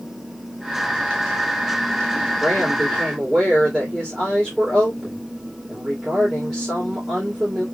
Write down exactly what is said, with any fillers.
Graham became aware that his eyes were open and regarding some unfamiliar